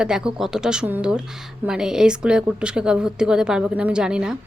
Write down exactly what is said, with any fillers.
দেখো কতটা সুন্দর। মানে এই স্কুলে কুট্টুসকে কবে ভর্তি করতে পারবো কিনা আমি জানি না।